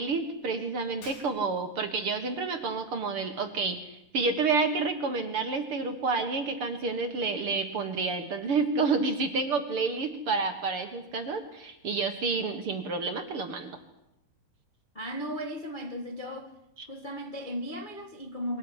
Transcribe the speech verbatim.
list precisamente como, porque yo siempre me pongo como del, ok, si yo tuviera que recomendarle este grupo a alguien, ¿qué canciones le, le pondría? Entonces, como que sí tengo playlist para, para esos casos y yo sin, sin problema te lo mando. Ah, no, buenísimo. Entonces yo justamente envíamelos y como